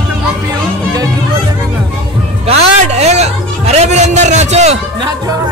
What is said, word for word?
guard अरे वीरेंद्र नाचो नाचो